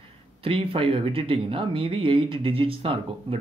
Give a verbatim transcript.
Three ஃபைவை விட்டுட்டிங்கன்னா மீதி எயிட் டிஜிட்ஸ் தான் இருக்கும். இங்கே